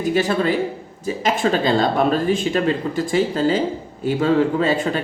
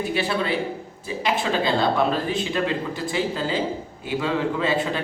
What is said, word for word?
জিজ্ঞাসা করে যে একশো টাকা লাভ, আমরা যদি সেটা বের করতে চাই তাহলে এইভাবে বের করবো। একশো টাকা